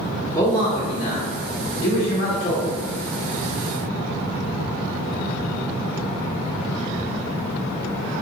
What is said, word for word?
Omahina, Divishmato.